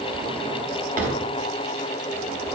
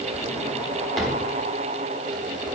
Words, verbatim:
(no speech)